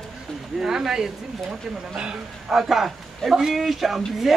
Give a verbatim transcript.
Mama, it's in Bonke, Aka, every champion.